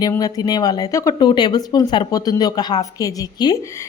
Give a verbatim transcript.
మీడియంగా తినే వాళ్ళైతే ఒక టూ టేబుల్ స్పూన్ సరిపోతుంది ఒక హాఫ్ కేజీకి.